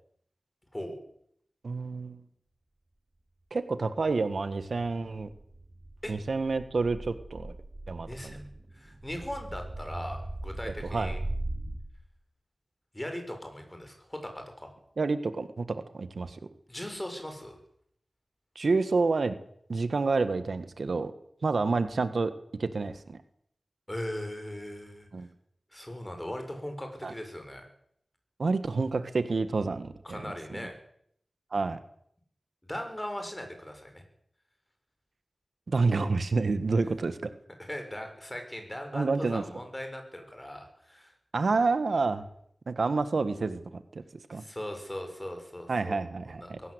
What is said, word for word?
ほうーん、結構高い山、にせん、にせんメートルちょっとの山う。とかに。にせん、日本だったら具体えっと、的には槍とかも行くんですか？穂高とか。い。槍とかも、穂高とか行きますよ。縦走します？重曹はね、時間があれば行きたいんですけど、まだあんまりちゃんと行けてないですね。ええ、うん。そうなんだ。割と本格的はい。ですよね。割と本格的登山やかなりりますね。ね。は弾丸はしないでくださいね。い。弾丸もしないで、どういうことですか？だ最近弾弾丸登山丸って何ですか？問題になってるから、ああー、なんかあんま装備せずとかってやつですか？そうそうそうそうはいはいはいそはう。なんかいはい。